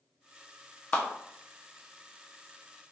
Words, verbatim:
(no speech)